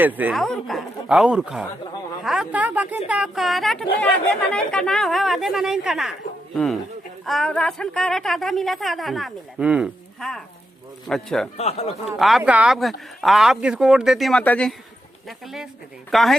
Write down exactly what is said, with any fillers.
और का और का हाँ तो बकिन तो कार्ड में आधे मनाइन का नाम है आधे मनाइन का नाम और राशन कार्ड आधा मिला था आधा ना मिला। हाँ अच्छा आपका आप आप किसको वोट देती है माता जी? काहे